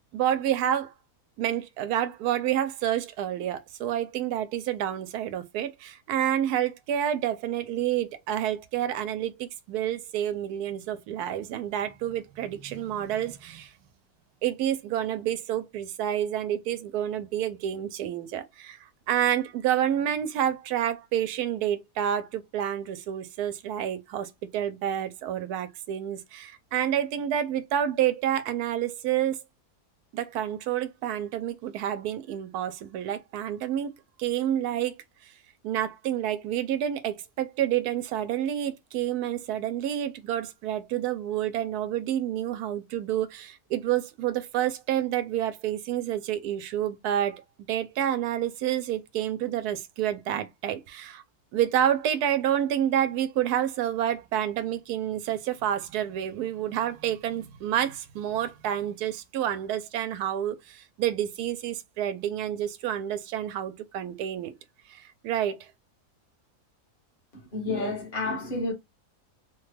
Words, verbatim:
what we have men- what, what we have searched earlier. So I think that is a downside of it. And healthcare, definitely, uh, healthcare analytics will save millions of lives, and that too with prediction models. It is gonna be so precise, and it is gonna be a game changer. And governments have tracked patient data to plan resources like hospital beds or vaccines. And I think that without data analysis, the controlled pandemic would have been impossible. Like pandemic came like nothing, like we didn't expected it, and suddenly it came, and suddenly it got spread to the world, and nobody knew how to do. It was for the first time that we are facing such a issue, but data analysis, it came to the rescue at that time. Without it, I don't think that we could have survived pandemic in such a faster way. We would have taken much more time just to understand how the disease is spreading, and just to understand how to contain it, right? Yes, absolutely.